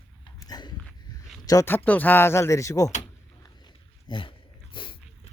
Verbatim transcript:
저 탑도 살살 내리시고, 예.